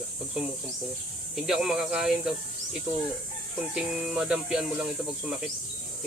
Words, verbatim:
Pag sumusumpong, hindi ako makakain daw. Ito, kunting madampian mo lang ito pag sumakit.